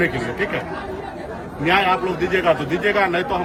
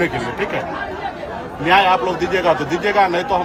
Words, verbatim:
ठीक है, न्याय आप लोग दीजिएगा तो दीजिएगा, नहीं तो